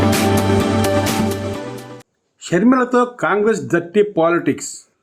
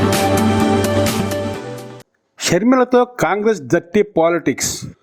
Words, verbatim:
షర్మిలతో Congress dirty politics.